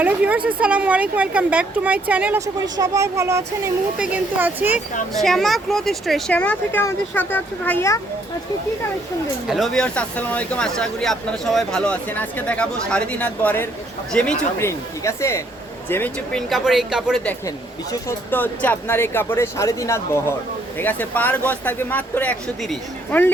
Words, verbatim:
Hello viewers, আসসালামু আলাইকুম, welcome back to my channel. আশা করি সবাই ভালো আছেন। এই মুহূর্তে কিন্তু আছি শ্যামা ক্লথ স্টোরে। শ্যামা থেকে আমাদের সাথে আছে ভাইয়া। আজকে কি কালেকশন দেখবেন? হ্যালো ভিউয়ার্স, আসসালামু আলাইকুম, আশা করি আপনারা সবাই ভালো আছেন। আজকে দেখাবো সাড়ে তিন হাত বরের জেমিচু প্রিন্ট। ঠিক আছে, জেমিচু প্রিন্ট কাপড়। এই কাপড়ে দেখেন বিশেষত্ব হচ্ছে আপনার এই কাপড়ে সাড়ে তিন হাত বহর। ঠিক আছে, পার গজ থাকবে মাত্র একশো তিরিশ।